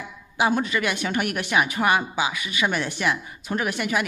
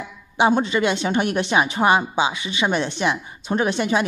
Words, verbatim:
大拇指这边形成一个线圈，把食指上面的线从这个线圈里